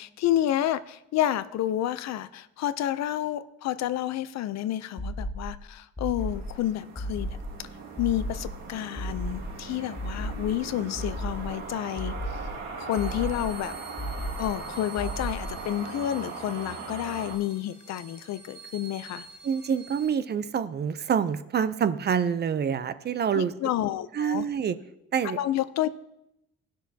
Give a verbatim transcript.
ทีเนี้ยอยากรู้อะค่ะพอจะเล่าพอจะเล่าให้ฟังได้ไหมคะว่าแบบว่าเออคุณแบบเคยแบบมีประสบการณ์ที่แบบว่าอุ๊ยสูญเสียความไว้ใจคนที่เราแบบเอ่อเคยไว้ใจอาจจะเป็นเพื่อนหรือคนรักก็ได้มีเหตุการณ์นี้เคยเกิดขึ้นไหมคะจริงๆก็มีทั้งสองสองความสัมพันธ์เลยอะที่เรารู้สึกจริงเหรอใช่แต่ อาลองยกตัว